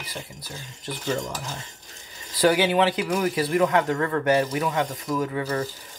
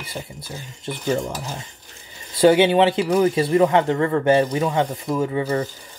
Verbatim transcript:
seconds or just grill on high. So again, you want to keep it moving because we don't have the riverbed, we don't have the fluid river